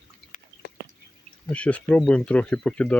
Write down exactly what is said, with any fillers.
Ще спробуємо трохи покидати.